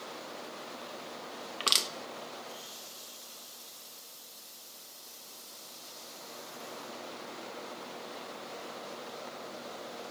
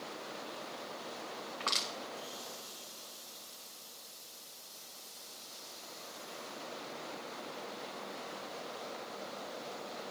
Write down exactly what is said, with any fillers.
(no speech)